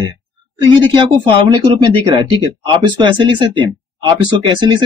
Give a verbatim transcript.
तो ये देखिए आपको फार्मूले के रूप में दिख रहा है, ठीक है। आप इसको ऐसे लिख सकते हैं, आप इसको कैसे लिख सकते हैं